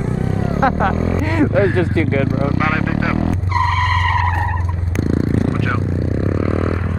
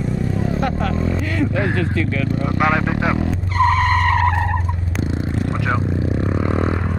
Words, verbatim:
That's just too good, bro. Thought I picked up. Watch out.